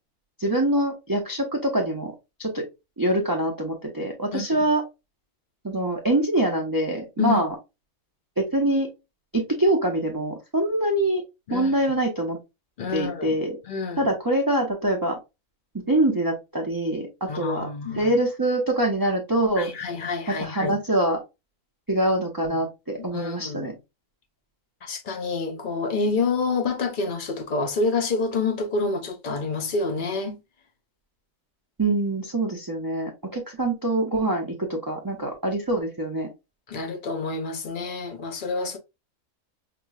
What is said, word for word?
自分の役職とかにもちょっとよるかなと思ってて、私は、そのエンジニアなんで、うん、まあ、別に一匹狼でもそんなに問題はないと思っていて、うんうん、ただこれが例えば人事だったり、あとはセールスとかになると、話は違うのかなって思いましたね。確かに、こう、営業畑の人とかは、それが仕事のところもちょっとありますよね。うん、そうですよね。お客さんとご飯行くとか、なんかありそうですよね。あると思いますね。まあ、それはそ